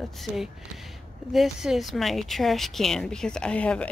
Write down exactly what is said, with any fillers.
let's see. This is my trash can because I have